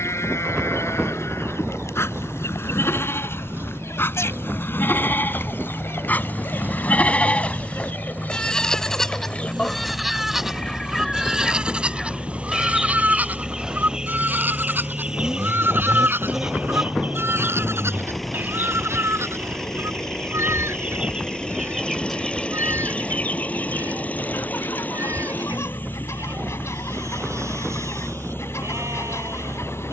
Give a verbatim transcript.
(no speech)